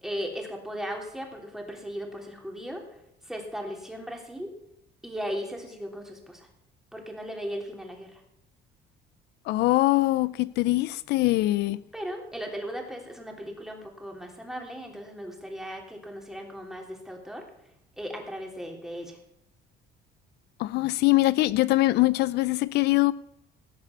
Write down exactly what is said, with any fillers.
eh, escapó de Austria porque fue perseguido por ser judío, se estableció en Brasil y ahí se suicidó con su esposa, porque no le veía el fin a la guerra. Oh, qué triste. Pero El Hotel Budapest es una película un poco más amable, entonces me gustaría que conocieran como más de este autor eh, a través de, de ella. Oh, sí, mira que yo también muchas veces he querido